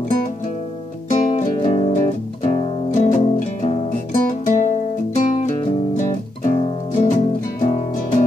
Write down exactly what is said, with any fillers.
(no speech)